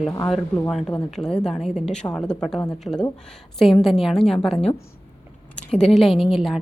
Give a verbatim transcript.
ആ ഒരു ബ്ലൂ ആണ് വന്നിട്ടുള്ളത്. ഇതാണ് ഇതിൻ്റെ ഷാൾ ദുപ്പട്ട വന്നിട്ടുള്ളത്. സെയിം തന്നെയാണ്, ഞാൻ പറഞ്ഞു ഇതിന് ലൈനിങ് ഇല്ല